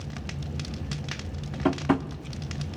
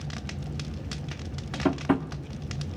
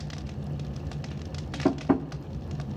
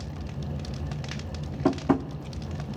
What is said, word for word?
(no speech)